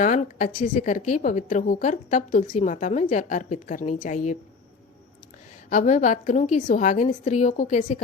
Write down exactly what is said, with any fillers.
स्नान अच्छे से करके पवित्र होकर तब तुलसी माता में जल अर्पित करनी चाहिए। अब मैं बात करूं कि सुहागिन स्त्रियों को कैसे